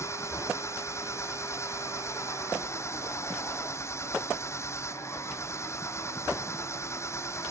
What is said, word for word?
(no speech)